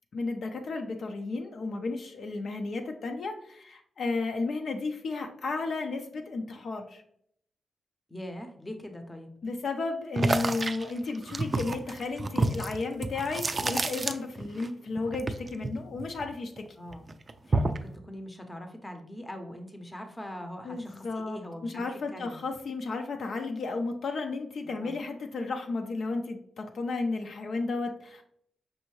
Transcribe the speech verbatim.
من الدكاترة البيطريين وما بين الش المهنيات التانية، آآ المهنة دي فيها أعلى نسبة انتحار. ياه! ليه كده طيب؟ بسبب إنه أنتِ بتشوفي كمية تخيلي أنتِ العيان بتاعِك ما لوش أي ذنب في اللي في اللي هو جاي بيشتكي منه ومش عارف يشتكي. آه، ممكن تكوني مش هتعرفي تعالجيه أو أنتِ مش عارفة هو هتشخّصيه إيه، هو بالضبط، مش مش عارف عارفة يتكلم. تشخّصي، مش عارفة تعالجي أو مضطرة إن أنتِ تعملي آه. حتّة الرحمة دي، اللي هو أنتِ تقتنعي إن الحيوان دوّة